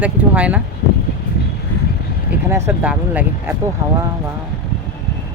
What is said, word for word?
কিছু হয় না, এখানে আসলে দারুণ লাগে, এত হাওয়া বা